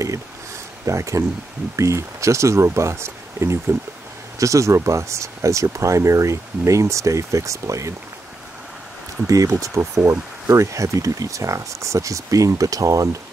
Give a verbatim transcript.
that can be just as robust and you can just as robust as your primary mainstay fixed blade and be able to perform very heavy duty tasks such as being batoned